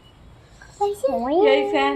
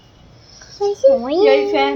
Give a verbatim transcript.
Yay fan.